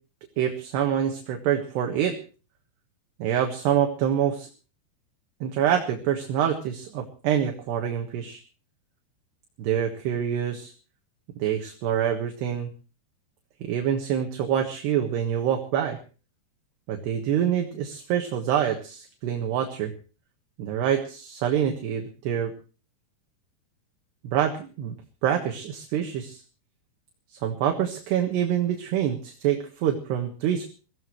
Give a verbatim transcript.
if someone's prepared for it. They have some of the most interactive personalities of any aquarium fish. They're curious, they explore everything, they even seem to watch you when you walk by. But they do need special diets, clean water, and the right salinity if they're brack- brackish species. Some puppers can even be trained to take food from trees